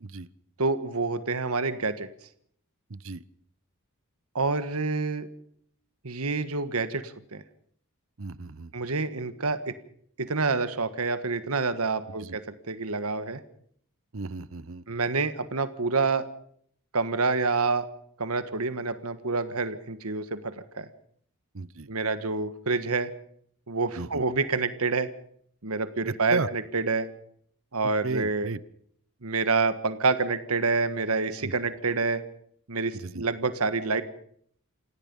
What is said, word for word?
जी, तो वो होते हैं हमारे गैजेट्स। जी। और ये जो गैजेट्स होते हैं, हुँ, हुँ, हुँ। मुझे इनका इत इतना ज़्यादा शौक है या फिर इतना ज़्यादा आप जी, जी। कह सकते हैं कि लगाव है, हुँ, हुँ, हुँ, हुँ। मैंने अपना पूरा कमरा या कमरा छोड़िए मैंने अपना पूरा घर इन चीज़ों से भर रखा है। जी। मेरा जो फ्रिज है, वो हुँ, हुँ। वो भी कनेक्टेड है, मेरा प्यूरीफायर अच्छा, कनेक्टेड है और ओके, ग्रेट। मेरा पंखा कनेक्टेड है, मेरा एसी जी, कनेक्टेड है, मेरी स जी, जी। लगभग सारी लाइट